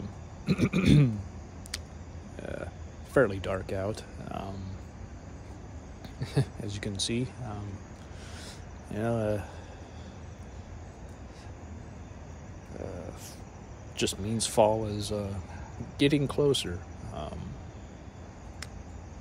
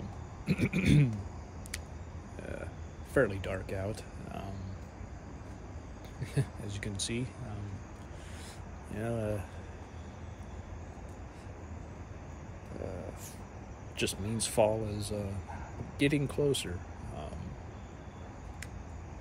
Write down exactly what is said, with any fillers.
uh, fairly dark out, um, as you can see. Um, you know, uh, uh, just means fall is uh, getting closer. Um,